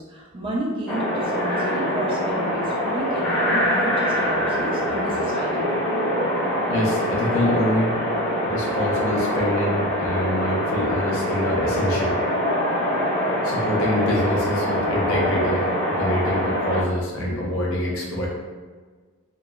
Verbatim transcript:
Money gained dishonestly or spent wastefully can harm not just ourselves but the society too. Yes, ethical borrowing, responsible spending, and mindful investing are essential. Supporting businesses with integrity, donating to causes, and avoiding exploit